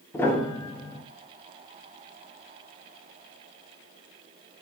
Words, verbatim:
(no speech)